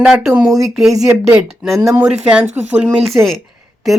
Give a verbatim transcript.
Two movie crazy update. Nandamuri fans కు full మిల్సే.